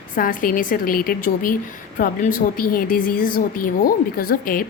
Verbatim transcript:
सांस लेने से रिलेटेड जो भी प्रॉब्लम्स होती हैं, डिजीज़ होती हैं, वो बिकॉज ऑफ एयर